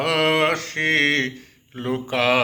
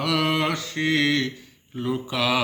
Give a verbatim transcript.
হাসি লুকা